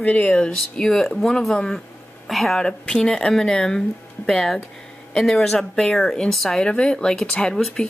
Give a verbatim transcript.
videos, you one of them had a peanut M and M bag, and there was a bear inside of it, like its head was peeking.